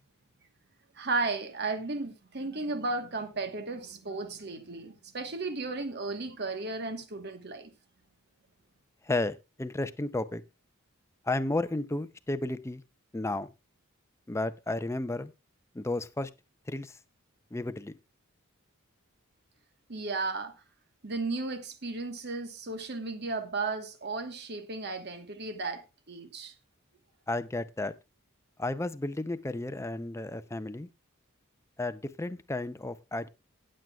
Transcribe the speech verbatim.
Hi, I've been thinking about competitive sports lately, especially during early career and student life. Hey, interesting topic. I'm more into stability now, but I remember those first thrills vividly. Yeah, the new experiences, social media buzz, all shaping identity that age. I get that. I was building a career and a family, a different kind of identity.